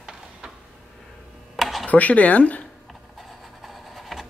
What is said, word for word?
Push it in.